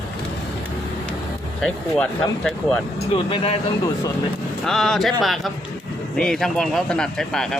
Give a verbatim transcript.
ใช้ขวดครับใช้ขวดดูดไม่ได้ต้องดูดสดเลยอ่าใช้ปากครับนี่ช่างบอลเขาถนัดใช้ปากครับ